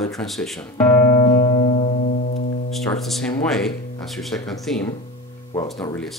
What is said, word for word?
The transition starts the same way as your second theme. Well, it's not really a